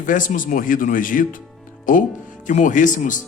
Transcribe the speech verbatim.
tivéssemos morrido no Egito, ou que morrêssemos